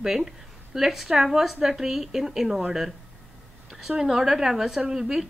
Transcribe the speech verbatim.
bent. Let's traverse the tree in in order. So in order traversal will be